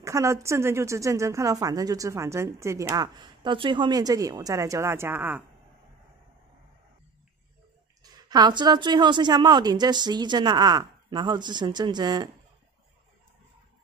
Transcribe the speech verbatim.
看到正针就织正针，看到反针就织反针，这里啊，到最后面这里我再来教大家啊。好，织到最后剩下帽顶这十一针了啊，然后织成正针。